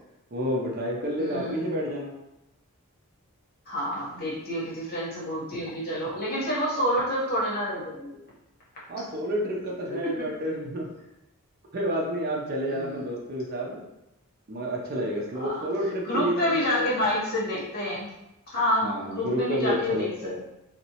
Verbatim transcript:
वो ड्राइव कर लेगा, आप हम्म। पीछे बैठ जाना। हाँ, देखती हूँ किसी फ्रेंड से बोलती हूँ कि चलो, लेकिन फिर वो सोलो ट्रिप थोड़ी ना करेंगे। हाँ सोलो ट्रिप का तो है बट कोई बात नहीं, आप चले जाना अपने हम्म। दोस्तों के साथ, मगर अच्छा लगेगा। स्लो हाँ, सोलो ट्रिप के ग्रुप लिए ना में भी मुझे। जाके बाइक से देखते हैं। हाँ, हाँ ग्रुप ग्रुप में का भी भी जाके अच्छा देख लगता है। सकते।